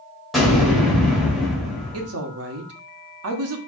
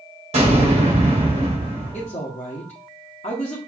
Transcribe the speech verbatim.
It's all right. I was a